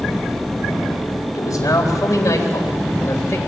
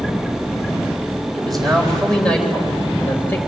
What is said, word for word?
It is now fully nightfall, and a thick